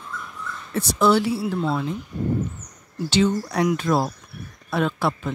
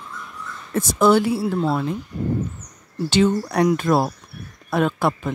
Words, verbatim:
It's early in the morning. Dew and Rob are a couple.